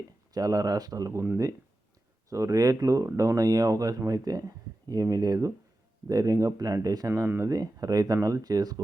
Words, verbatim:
చాలా రాష్ట్రాలకు ఉంది. సో రేట్లు డౌన్ అయ్యే అవకాశం అయితే ఏమీ లేదు. ధైర్యంగా ప్లాంటేషన్ అన్నది రైతన్నలు చేసుకో